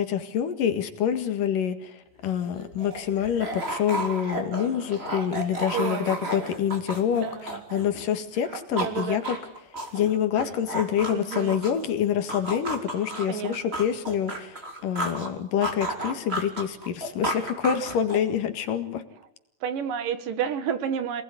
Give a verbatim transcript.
Этих йоги использовали, а, максимально попсовую музыку или даже иногда какой-то инди-рок, но всё с текстом. И я как я не могла сконцентрироваться на йоге и на расслаблении, потому что я слышу песню, а, Black Eyed Peas и Бритни Спирс. В смысле, какое расслабление, о чём вы? Понимаю тебя, понимаю.